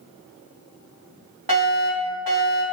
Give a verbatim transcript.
(no speech)